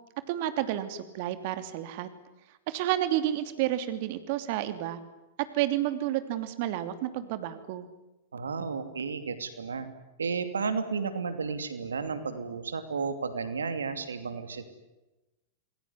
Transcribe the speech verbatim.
at tumatagal ang supply para sa lahat. At saka nagiging inspirasyon din ito sa iba at pwedeng magdulot ng mas malawak na pagbabago. Ah, okay, gets ko na. Eh, paano pinakamadaling simulan ng pag-uusap o pag-anyaya sa ibang residente?